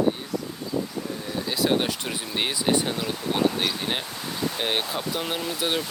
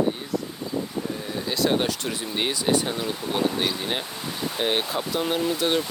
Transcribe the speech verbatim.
Esadaş Turizm'deyiz. Esenler Otogarı'ndayız yine. E, kaptanlarımızla da